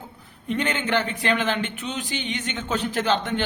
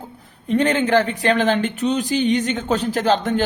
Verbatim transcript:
engineering graphics ఏం లేదండి, చూసి ఈజీగా క్వశ్చన్ చదివి అర్థం